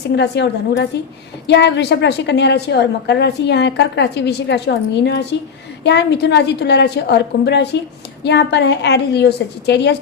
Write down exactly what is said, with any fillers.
सिंह राशि और धनु राशि, यहाँ है वृषभ राशि, कन्या राशि और मकर राशि, यहाँ है कर्क राशि, वृश्चिक राशि और मीन राशि, यहाँ है मिथुन राशि, तुला राशि और कुंभ राशि, यहाँ पर है एरीज, लियो, सजिटेरियस।